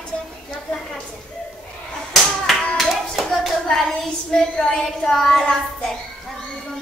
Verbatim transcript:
Na plakacie. My przygotowaliśmy projekt o Alasce.